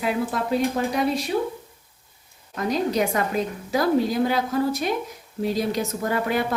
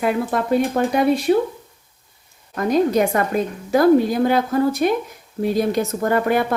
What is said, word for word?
સાઈડમાં પાપડીને પલટાવીશું અને ગેસ આપણે એકદમ મીડિયમ રાખવાનું છે। મીડિયમ ગેસ ઉપર આપણે આ